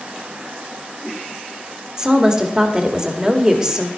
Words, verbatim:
Saul must have thought that it was of no use, so